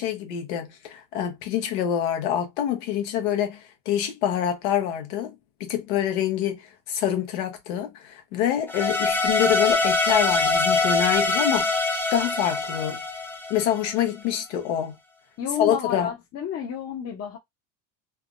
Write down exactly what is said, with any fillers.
şey gibiydi. e, pirinç pilavı vardı altta ama pirinçte böyle değişik baharatlar vardı. Bir tık böyle rengi sarımtıraktı. Ve e, üstünde de böyle etler vardı bizim döner gibi ama daha farklı. Mesela hoşuma gitmişti o. Yoğun Salata da baharat değil mi? Yoğun bir baharat.